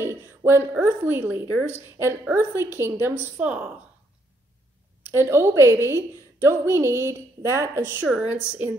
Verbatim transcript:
when earthly leaders and earthly kingdoms fall. And oh baby, don't we need that assurance in